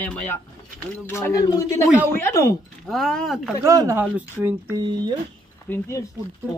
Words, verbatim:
Maya. Ano ba? Tagal mo hindi nag-uwi ano? Ah, tagal. Halos twenty years. twenty years.